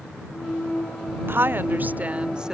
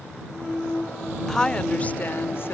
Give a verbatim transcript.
I understand.